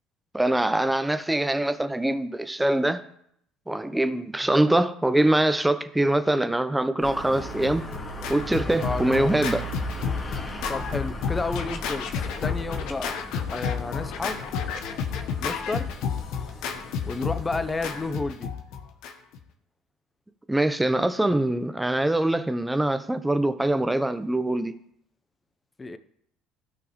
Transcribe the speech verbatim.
فانا انا عن نفسي يعني مثلا هجيب الشال ده، وهجيب شنطه، وهجيب معايا اشراك كتير مثلا لان انا ممكن اقعد خمس ايام، وتيشيرتات اه جميل. ومايوهات بقى. طب حلو كده اول يوم خلص. تاني يوم بقى آه، هنصحى نفطر ونروح بقى اللي هي البلو هول دي. ماشي. انا اصلا انا عايز اقول لك ان انا سمعت برضو حاجه مرعبه عن البلو هول دي. في ايه؟